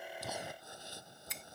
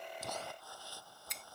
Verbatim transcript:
(no speech)